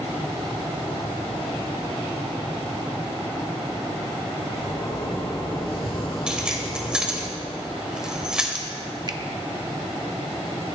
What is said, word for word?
(no speech)